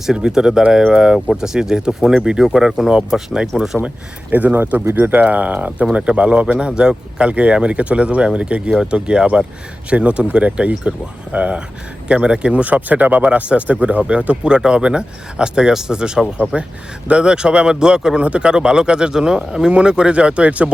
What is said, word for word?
এর ভিতরে দাঁড়ায় করতেছি, যেহেতু ফোনে ভিডিও করার কোনো অভ্যাস নাই কোনো সময়, এই জন্য হয়তো ভিডিওটা তেমন একটা ভালো হবে না। যাই হোক, কালকে আমেরিকা চলে যাবো, আমেরিকায় গিয়ে হয়তো গিয়ে আবার সেই নতুন করে একটা ই করবো, ক্যামেরা কিনবো, সব সেট আপ আবার আস্তে আস্তে করে হবে, হয়তো পুরাটা হবে না, আস্তে আস্তে আস্তে সব হবে। দাদা সবাই আমার দোয়া করবেন, হয়তো কারো ভালো কাজের জন্য। আমি মনে করি যে হয়তো এর চেয়ে